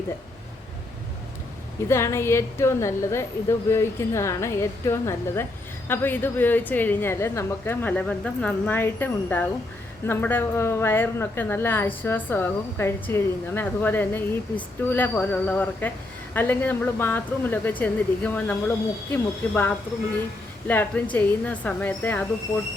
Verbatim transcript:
ഇത് ഇതാണ് ഏറ്റവും നല്ലത്. ഇത് ഉപയോഗിക്കുന്നതാണ് ഏറ്റവും നല്ലത്. അപ്പോൾ ഇത് ഉപയോഗിച്ച് കഴിഞ്ഞാൽ നമുക്ക് മലബന്ധം നന്നായിട്ട് ഉണ്ടാകും. നമ്മുടെ വയറിനൊക്കെ നല്ല ആശ്വാസമാകും കഴിച്ചു കഴിയുന്നതാണ്. അതുപോലെ തന്നെ ഈ പിസ്റ്റൂല പോലുള്ളവർക്ക്, അല്ലെങ്കിൽ നമ്മൾ ബാത്റൂമിലൊക്കെ ചെന്നിരിക്കുമ്പോൾ നമ്മൾ മുക്കി മുക്കി ബാത്റൂം ഈ ലാട്രിൻ ചെയ്യുന്ന സമയത്ത് അത് പൊട്ടി